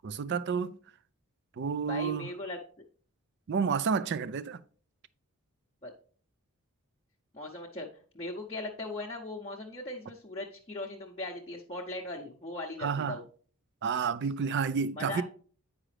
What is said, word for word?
हो सोता तो वो भाई मेरे को लगता। वो मौसम अच्छा कर देता। मौसम अच्छा। मेरे को क्या लगता है वो है ना, वो मौसम नहीं होता जिसमें सूरज की रोशनी तुम पे आ जाती है, स्पॉटलाइट वाली, वो वाली कर हाँ हाँ। देता वो। हाँ बिल्कुल, हाँ ये काफी मतलब